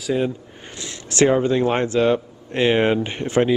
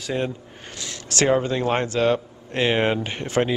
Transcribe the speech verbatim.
in, see how everything lines up, and if I need